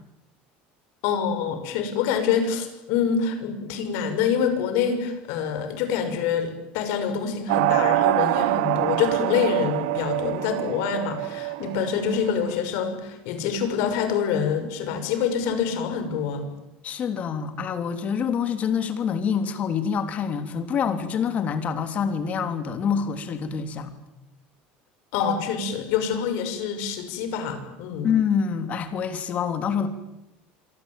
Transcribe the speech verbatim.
哦，确实，我感觉，嗯，挺难的，因为国内，呃，就感觉大家流动性很大，然后人也很多，就同类人比较多。你在国外嘛，你本身就是一个留学生，也接触不到太多人，是吧？机会就相对少很多。是的，哎，我觉得这个东西真的是不能硬凑，一定要看缘分，不然我就真的很难找到像你那样的那么合适的一个对象。哦，确实，有时候也是时机吧，嗯。嗯，哎，我也希望我到时候